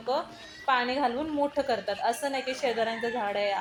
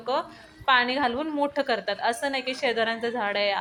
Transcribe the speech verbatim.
पाणी घालून मोठं करतात. असं नाही की शेजाऱ्यांचं झाड आहे